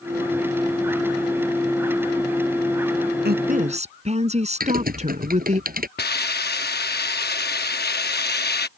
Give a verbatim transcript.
At this, Pansy stopped her with the